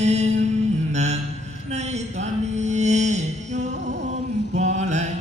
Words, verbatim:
ในตอนนี้โยมพอไหล